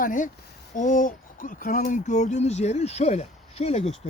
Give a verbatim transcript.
Yani o kanalın gördüğümüz yeri şöyle, şöyle gösteriyor.